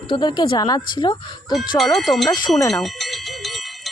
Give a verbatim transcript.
ভক্তদেরকে জানাচ্ছিল। তো চলো তোমরা শুনে নাও।